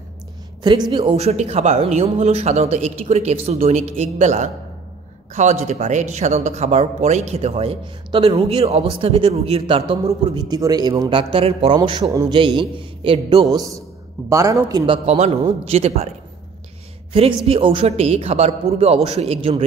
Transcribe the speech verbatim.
ফ্লেক্সবি ঔষধটি খাবার নিয়ম হলো সাধারণত একটি করে ক্যাপসুল দৈনিক এক বেলা খাওয়া যেতে পারে। এটি সাধারণত খাবার পরেই খেতে হয়, তবে রোগীর অবস্থাভেদে রোগীর তারতম্যের উপর ভিত্তি করে এবং ডাক্তারের পরামর্শ অনুযায়ী এর ডোজ বাড়ানো কিংবা কমানো যেতে পারে। ফ্লেক্সবি ঔষধটি খাবার পূর্বে অবশ্যই একজন